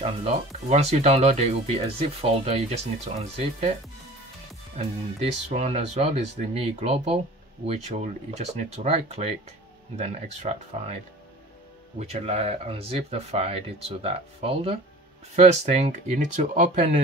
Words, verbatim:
unlock. Once you download it, it will be a zip folder. You just need to unzip it. And this one as well is the Mi Global, which will, you just need to right click and then extract file, which will uh, unzip the file into that folder. First thing, you need to open